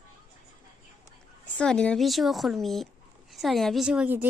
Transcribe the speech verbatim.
สวัสดีนะพี่ชื่อว่าโคลุมิสวัสดีนะพี่ชื่อว่ากิตตี้